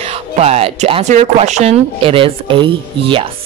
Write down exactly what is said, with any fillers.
But to answer your question, it is a yes.